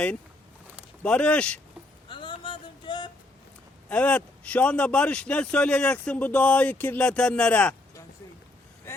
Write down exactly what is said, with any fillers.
Barış. Alamadım Cem. Evet, şu anda Barış ne söyleyeceksin bu doğayı kirletenlere?